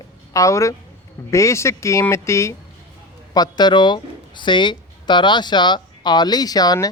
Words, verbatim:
और बेशकीमती पत्थरों से तराशा आलीशान